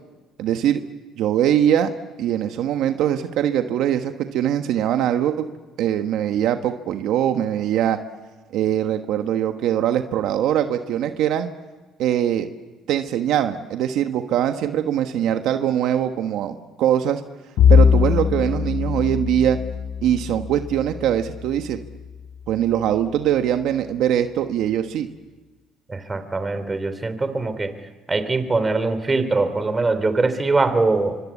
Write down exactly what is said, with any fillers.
Es decir, yo veía y en esos momentos esas caricaturas y esas cuestiones enseñaban algo, eh, me veía Pocoyo, me veía, eh, recuerdo yo que Dora la Exploradora, cuestiones que eran, eh, te enseñaban, es decir, buscaban siempre como enseñarte algo nuevo, como cosas, pero tú ves lo que ven los niños hoy en día y son cuestiones que a veces tú dices, pues ni los adultos deberían ven- ver esto y ellos sí. Exactamente, yo siento como que hay que imponerle un filtro, por lo menos yo crecí bajo